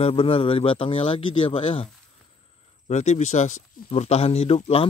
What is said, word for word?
Benar-benar dari batangnya lagi dia Pak ya. Berarti bisa bertahan hidup lama.